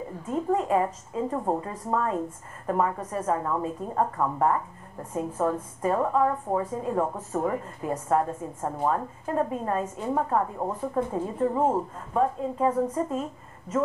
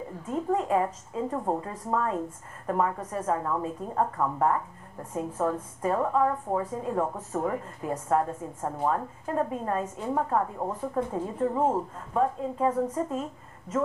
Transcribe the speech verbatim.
deeply etched into voters' minds. The Marcoses are now making a comeback. The Simpsons still are a force in Ilocos Sur, the Estradas in San Juan, and the Binays in Makati also continue to rule. But in Quezon City,